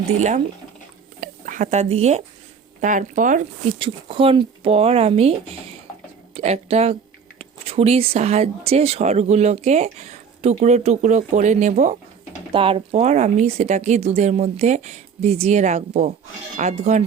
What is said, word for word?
দিলাম হাতা দিয়ে। তারপর কিছুক্ষণ পর আমি একটা ছুরির সাহায্যে সরগুলোকে টুকরো টুকরো করে নেব। তারপর আমি সেটাকে দুধের মধ্যে ভিজিয়ে রাখবো আধ ঘন্টা।